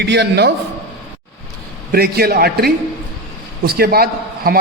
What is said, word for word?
median nerve, brachial artery, उसके बाद हमारा